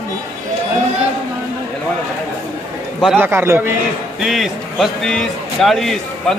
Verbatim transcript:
बदला कारलं वीस तीस पस्तीस चाळीस